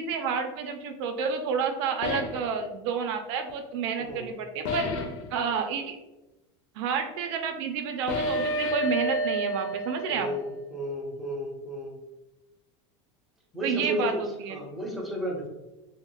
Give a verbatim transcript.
से हार्ड पे जब शिफ्ट होते हो तो थोड़ा-सा अलग ज़ोन आता है, बहुत मेहनत करनी पड़ती है पर अ, इ हार्ड से अगर आप ईज़ी पे जाओगे तो ऑब्वियसली कोई मेहनत नहीं है वहाँ पे, समझ रहे हैं आप? हुँ, हुँ, हुँ, हुँ। तो वही ये सबसे बड़ा बात डिस होती हाँ, है। वही सबसे बड़ा डिफ